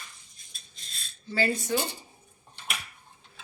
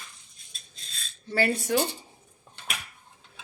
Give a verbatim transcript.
ಮೆಣಸು,